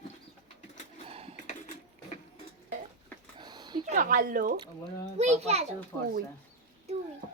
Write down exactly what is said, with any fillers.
Kaalo. Wait, two.